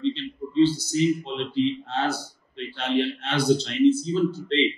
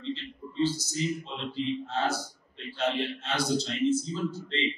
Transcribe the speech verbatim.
we can produce the same quality as the Italian, as the Chinese, even today.